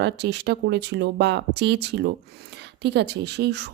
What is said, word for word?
চেষ্টা করেছিল বা চেয়েছিল, ঠিক আছে, সেই